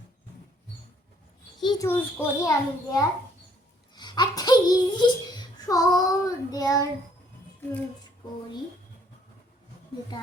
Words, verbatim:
কি চুজ করি আমি দেয়ার? একটা ইজি সহজ দেয়ার চুজ করি যেটা